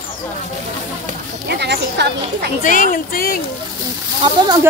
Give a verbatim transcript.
Kencing, kencing. Apa